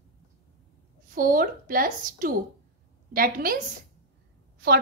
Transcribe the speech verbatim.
four plus two. That means